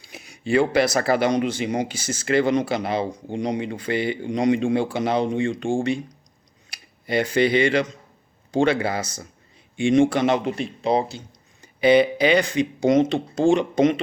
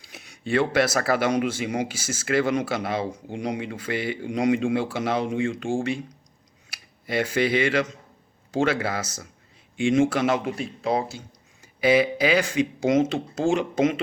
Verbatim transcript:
E eu peço a cada um dos irmãos que se inscreva no canal. O nome do, Fe... o nome do meu canal no YouTube é Ferreira Pura Graça. E no canal do TikTok é f ponto pura ponto